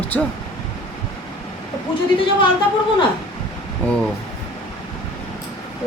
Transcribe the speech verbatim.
আচ্ছা পুজো দিতে যাবো, আলতা পরবো না। ও